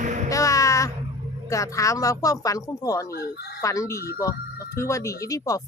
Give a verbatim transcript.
แต่ว่าก็ถามว่าความฝันคุณพ่อนี่ฝันดีบ่ถือว่าดีที่พ่อ